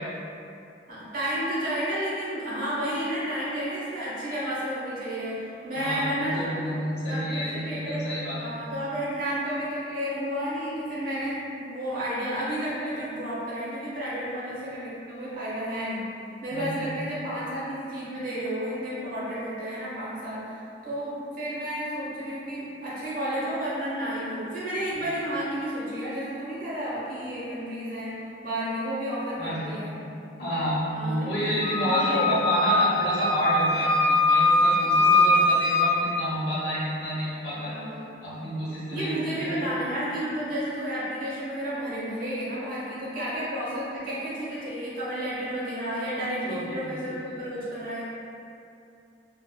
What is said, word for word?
हाँ, टाइम तो जाएगा लेकिन हाँ वही है ना, टाइम जाएगा इसमें अच्छी जगह से होनी चाहिए। मैं हाँ, मैंने बिल्कुल सही है, कम्पिटिशन एकदम पेपर, सही बात है। गवर्नमेंट एग्जाम तो अभी तक क्लियर हुआ नहीं, तो फिर मैंने वो आइडिया अभी तक अभी तक ड्रॉप करा है, क्योंकि प्राइवेट वाले से करने का कोई फायदा है नहीं। मेरे को ऐसा लगता है जब पाँच साल किसी चीज में दे रहे हो, वो इतने इंपॉर्टेंट होते हैं ना पाँच साल, तो फिर मैं सोच रही हूँ कि अच्छे कॉलेज हो वरना ना ही करूँ। फिर मैंने एक बार यहाँ की भी सोची यार, जैसे तू नहीं कह रहा कि ये कंट्रीज हैं बाहर की वो भी ऑफर करती अच्छा। हैं। हाँ हाँ, हाँ वो ही है, लेकिन वहां से ऑफर पाना ना थोड़ा सा हार्ड होता है। मैं मैं पूरा कोशिश तो करूंगा, देखता हूँ कितना हो पाता है कितना नहीं हो पाता है। हाँ, अपनी कोशिश तो ये यही मुझे भी रहेगी ना। बताना यार कि मतलब जैसे तू एप्लीकेशन वगैरह भरे भरेगी ना बाहर की, तो क्या क्या प्रोसेस, क्या क्या चीजें चाहिए, कवर लेटर वगैरह, या डायरेक्टली तो प्रोफेसर को अप्रोच करना है।